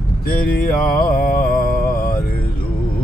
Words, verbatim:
तेरी आरज़ू